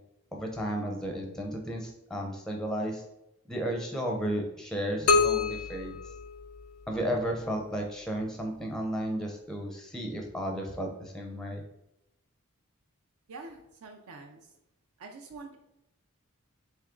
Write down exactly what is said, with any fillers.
Over time, as their identities um, stabilize, the urge to overshare slowly fades. Have you ever felt like sharing something online just to see if others felt the same way? Yeah, sometimes. I just want